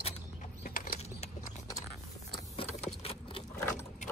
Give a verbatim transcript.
(no speech)